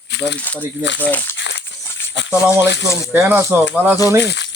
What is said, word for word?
আসসালামু আলাইকুম, কেমন আছো? ভালো আছো নি?